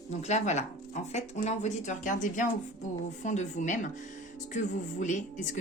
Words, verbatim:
Donc là, voilà. En fait, on a envie de regarder bien au, au fond de vous-même ce que vous voulez et ce que